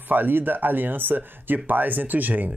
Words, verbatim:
falida aliança de paz entre os reinos.